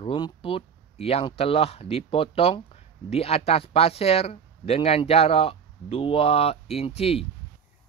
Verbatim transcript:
rumput yang telah dipotong di atas pasir dengan jarak dua inci.